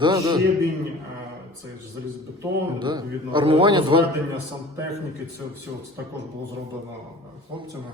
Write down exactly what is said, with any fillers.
да, щебінь, да. Це залізобетон, да. Відповідно, армування, розведення сантехніки, це все це також було зроблено хлопцями.